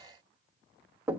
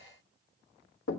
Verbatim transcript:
(no speech)